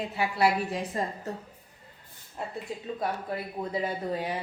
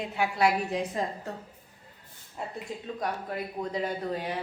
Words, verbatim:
થાક લાગી જાય સર તો આ તો જેટલું કામ કરી ગોદડા ધોયા